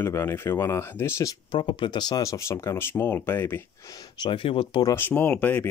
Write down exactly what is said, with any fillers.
And if you wanna, this is probably the size of some kind of small baby. So if you would put a small baby